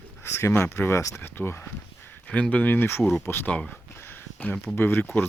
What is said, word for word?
схеми привезти, то він би мені фуру поставив. Я побив рекорд